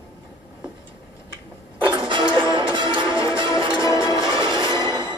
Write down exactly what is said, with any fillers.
(no speech)